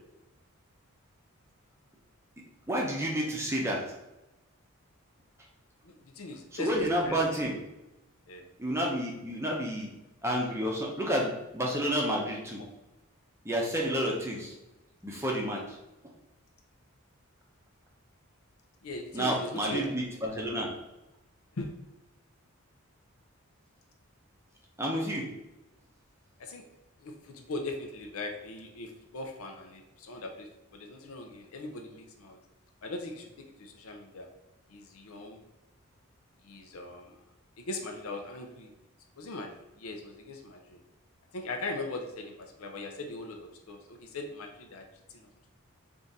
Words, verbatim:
Why did you need to say that? No, the thing is, So there's a when you now ban difference. him, Yeah. you will not be you will not be angry or something. Look at Barcelona Madrid too. He has said a lot of things before the match. Yeah, the thing is, Now there's nothing Madrid beat Barcelona. I'm with you. I think in football definitely like a, a football fan and a, someone that plays football. There's nothing wrong in everybody makes mouth. I don't think you should take it to social media. He's young. He's um against Madrid. I was angry. Was it Madrid? Yes, it was against Madrid. I think I can't remember what he said in particular, but he has said a whole lot of stuff. So he said Madrid are cheating on